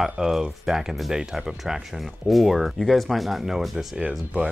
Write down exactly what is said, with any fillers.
of back in the day type of traction, or you guys might not know what this is, but